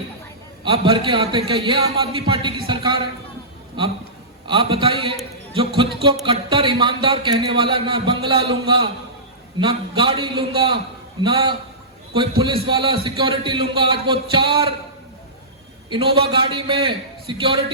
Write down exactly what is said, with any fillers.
आप भर के आते हैं। क्या ये आम आदमी पार्टी की सरकार है? आप आप बताइए, जो खुद को कट्टर ईमानदार कहने वाला, ना बंगला लूंगा, ना गाड़ी लूंगा, ना कोई पुलिस वाला सिक्योरिटी लूंगा, आज वो चार इनोवा गाड़ी में सिक्योरिटी